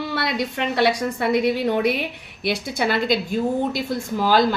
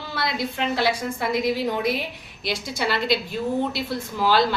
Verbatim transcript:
ತುಂಬಾ different collections ತಂದಿದ್ದೀವಿ ನೋಡಿ, ಎಷ್ಟು ಚೆನ್ನಾಗಿದೆ. Beautiful small